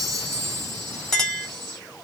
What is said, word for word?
(no speech)